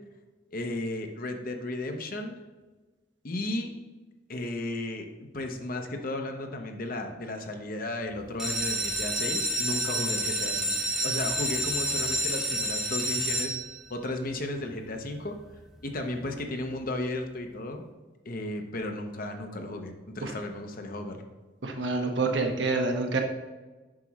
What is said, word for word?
eh, Red Dead Redemption y eh, pues más que todo hablando también de la, de la salida del otro año de G T A seis, nunca jugué el G T A cinco. O sea, jugué como solamente las primeras dos misiones o tres misiones del G T A cinco y también pues que tiene un mundo abierto y todo, eh, pero nunca, nunca lo jugué. Entonces Uf, también me gustaría jugarlo. uf, mano, no puedo creer que de verdad nunca